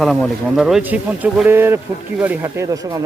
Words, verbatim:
আসসালামু আলাইকুম। আমরা রয়েছি পঞ্চগড়ের ফুটকিবাড়ি হাটে। দর্শক আমরা